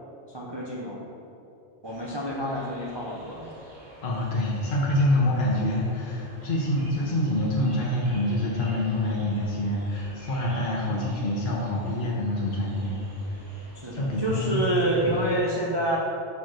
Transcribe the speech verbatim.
上课进度，我们相对他来说已经超很多了。啊，对，上课进度我感觉最近就近几年这种专业可能就是专门用来给那些富二代好进学校、好毕业的那种专业。是的，就像比如说是因为现在。